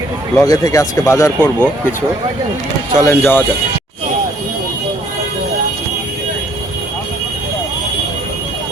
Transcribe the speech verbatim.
ব্লগে থেকে আজকে বাজার করব কিছু, চলেন যাওয়া যাক।